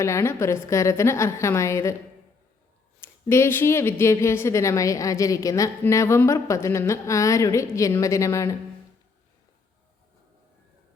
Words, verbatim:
ാണ് പുരസ്കാരത്തിന് അർഹമായത്. ദേശീയ വിദ്യാഭ്യാസ ദിനമായി ആചരിക്കുന്ന നവംബർ പതിനൊന്ന് ആരുടെ ജന്മദിനമാണ്?